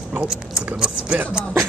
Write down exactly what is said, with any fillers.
Oh, it's gonna spit.